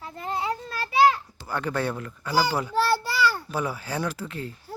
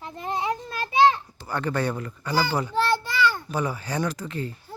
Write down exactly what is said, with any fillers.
আগে ভাইয়া বলো আলাপ বল বলো হ্যান অর্থ কি